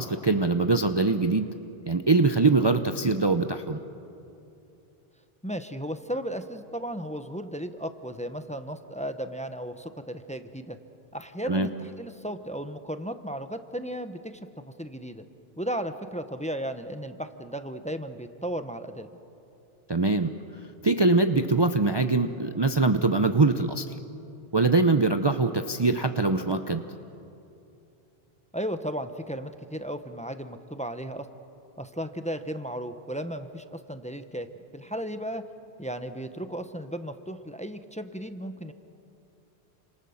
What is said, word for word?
أصل الكلمة لمّا بيظهر دليل جديد؟ يعني إيه اللي بيخلّيهم يغيّروا التفسير دوّة بتاعهم؟ ماشي، هو السبب الأساسي طبعًا هو ظهور دليل أقوى زي مثلًا نص أقدم يعني أو وثيقة تاريخية جديدة. أحيانًا تمام. التحليل الصوتي أو المقارنات مع لغات تانية بتكشف تفاصيل جديدة، وده على فكرة طبيعي يعني لأن البحث اللغوي دايمًا بيتطور مع الأدلة. تمام. في كلمات بيكتبوها في المعاجم مثلًا بتبقى مجهولة الأصل، والّا دايمًا بيرجحوا تفسير حتى لو مش مؤكد؟ أيوه طبعًا في كلمات كتير أوي في المعاجم مكتوب عليها أصل أصلها كده غير معروف، ولما ما فيش أصلًا دليل كافي، في الحالة دي بقى يعني بيتركوا أصلًا الباب مفتوح لأي اكتشاف جديد ممكن